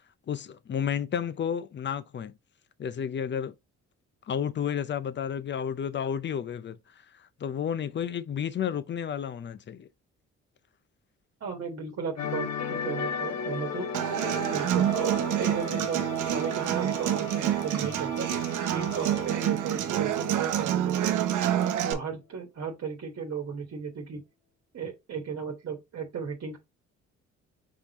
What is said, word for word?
उस मोमेंटम को ना खोएं। जैसे कि अगर आउट हुए, जैसा आप बता रहे हो कि आउट हुए तो आउट ही हो गए फिर, तो वो नहीं, कोई एक बीच में रुकने वाला होना चाहिए। हाँ, मैं बिल्कुल आपकी बात से सहमत हूँ सहमत हूँ। बिल्कुल, और कहीं न कहीं हम हमें किसी चीज़ का आलस नहीं करना चाहिए और जैसे जैसे कि मैं कहूँ कि जो हर त हर तरीके के लोग होने चाहिए, जैसे कि ए एक है ना मतलब एट द वेटिंग